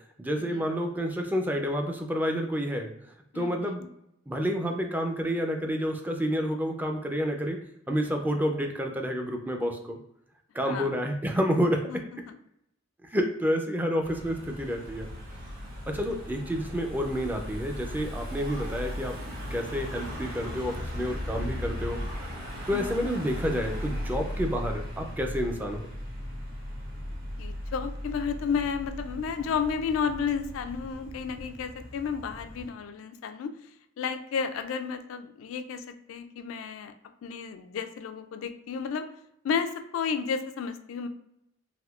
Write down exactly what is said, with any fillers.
जैसे मान लो construction site है, वहाँ पे सुपरवाइज़र कोई है, तो हुँ, मतलब भले ही वहाँ पे काम करे या ना करे, जो उसका सीनियर होगा वो काम करे या ना करे, हमेशा फ़ोटो अपडेट करता रहेगा ग्रुप में बॉस को, काम हो हाँ। रहा है, काम हो रहा है। तो ऐसे ही हर ऑफ़िस में स्थिति रहती है। अच्छा, तो एक चीज़ इसमें और मेन आती है, जैसे आपने भी बताया कि आप कैसे हेल्प भी करते हो ऑफ़िस में और काम भी करते हो। तो ऐसे में जब देखा जाए तो जॉब के बाहर आप कैसे इंसान हो? जी, जॉब के बाहर तो मैं मतलब मैं जॉब में भी नॉर्मल इंसान हूँ, कहीं न कहीं कह सकते हैं मैं बाहर भी नॉर्मल इंसान हूँ। लाइक अगर मतलब ये कह सकते हैं कि मैं अपने जैसे लोगों को देखती हूँ मतलब मैं सबको एक जैसा समझती हूँ।